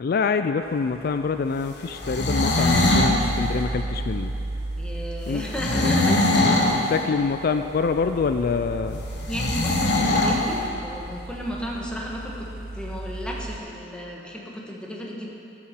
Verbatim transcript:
لا عادي باكل من مطاعم بره، ده انا مفيش تقريبا مطعم عندنا في اسكندريه ما اكلتش منه. ياه. انت بتاكلي من مطاعم بره برضو ولا؟ يعني بص، من كل المطاعم بصراحه باكل، كنت ما اقولكش في ال- بحب كنت الدليفري جدا.